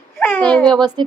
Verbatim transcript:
ते व्यवस्थित